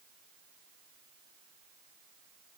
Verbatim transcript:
(no speech)